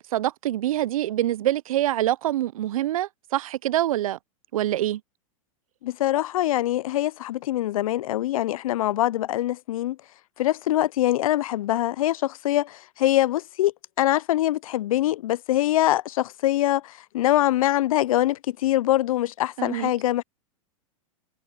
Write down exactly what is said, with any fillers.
صداقتِك بيها دي بالنسبة لِك هي علاقة م مهمة صح كده والّا والّا إيه؟ بصراحة يعني هي صاحبتي من زمان أوي، يعني إحنا مع بعض بقى لنا سنين، في نفس الوقت يعني أنا باحبها، هي شخصية هي بُصّي، أنا عارفة إن هي بتحبني، بس هي شخصية نوعًا ما عندها جوانب كتير برضه مش أحسن فاهماكِ. حاجة.